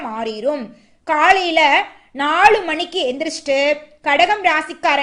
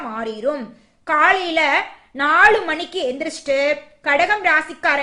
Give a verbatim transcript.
மாறிடும். காலையில நாலு மணிக்கு எந்திரிச்சிட்டு கடகம் ராசிக்காரங்க